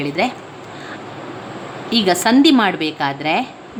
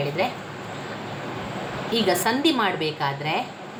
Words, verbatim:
ಹೇಳಿದರೆ ಈಗ ಸಂಧಿ ಮಾಡಬೇಕಾದ್ರೆ